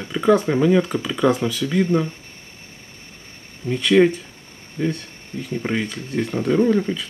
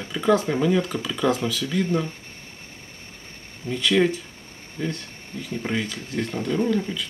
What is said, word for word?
Прекрасная монетка, прекрасно все видно. Мечеть. Здесь их правитель. Здесь надо иероглифы читать.